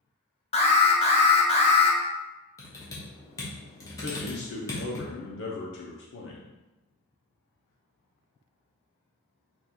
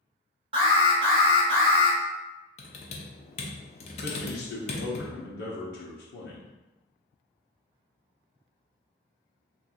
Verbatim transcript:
Proceeds to the other endeavor to explain.